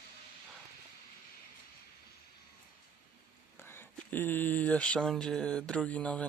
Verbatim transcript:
I jeszcze będzie drugi nowy